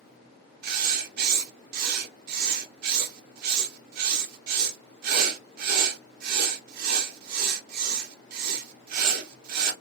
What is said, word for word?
(no speech)